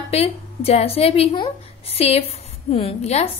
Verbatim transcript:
पे जैसे भी हूँ सेफ हूँ या